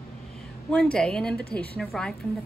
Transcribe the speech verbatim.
One day, an invitation arrived from the